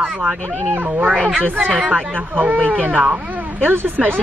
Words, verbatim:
Not vlogging anymore and just took like the whole weekend off. It was just much